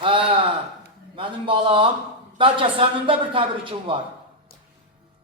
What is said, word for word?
Hə, mənim balam, bəlkə sənin də bir təbrikin var.